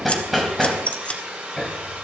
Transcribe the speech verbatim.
(no speech)